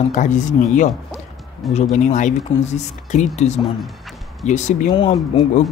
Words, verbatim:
um cardzinho aí, ó. Eu jogando em live com os inscritos, mano. E eu subi uma... Eu